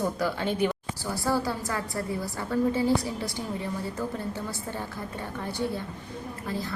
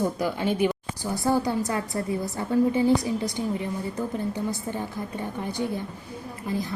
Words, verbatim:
होतं आणि दिवस सो असा होता आमचा आजचा दिवस. आपण भेटू नेक्स्ट इंटरेस्टिंग व्हिडिओमध्ये. तोपर्यंत मस्त राहा, खात राहा, काळजी घ्या आणि